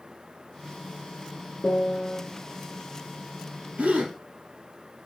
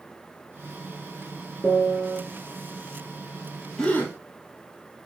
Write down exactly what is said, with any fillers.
(no speech)